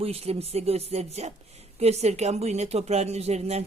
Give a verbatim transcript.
Bu işlemi size göstereceğim. Gösterirken bu iğne toprağın üzerinden